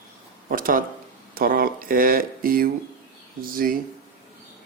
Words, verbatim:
অর্থাৎ তরল এ ইউ জি